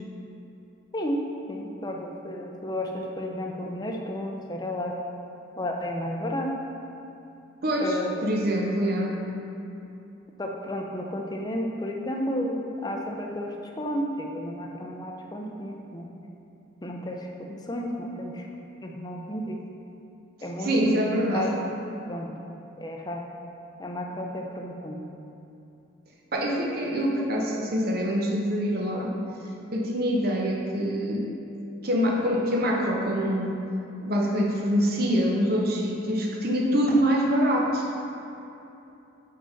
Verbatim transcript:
Sim, sim. Olha, se, se gostas, por exemplo, de Nestum, Cerelac, lá é mais barato. Pois, por Uh, exemplo, yeah. Só que pronto, no continente, por exemplo, há sempre aqueles descontos e no macro não há descontos nenhum, né? Não tens promoções, não tens, não tens isso. É Sim, isso é muito verdade. raro. Pronto, é raro. A macro até promoção. Pá, eu fiquei, eu por acaso, sinceramente, antes de ir lá, eu tinha ideia que, que, a, ma- como- que a Macro, como basicamente fornecia os outros sítios, que tinha tudo mais barato.